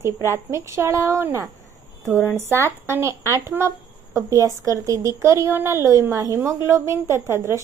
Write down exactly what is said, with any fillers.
પ્રાથમિક શાળાઓના ધોરણ સાત અને આઠમાં અભ્યાસ કરતી દીકરીઓના લોહીમાં હિમોગ્લોબિન તથા